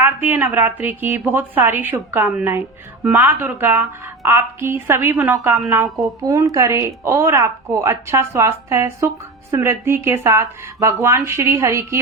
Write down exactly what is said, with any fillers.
शारदीय नवरात्रि की बहुत सारी शुभकामनाएं। माँ दुर्गा आपकी सभी मनोकामनाओं को पूर्ण करे और आपको अच्छा स्वास्थ्य, सुख, समृद्धि के साथ भगवान श्री हरि की